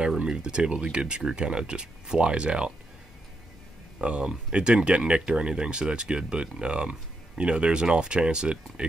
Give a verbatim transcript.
I remove the table, the gib screw kind of just flies out. Um, it didn't get nicked or anything, so that's good, but um, you know, there's an off chance that it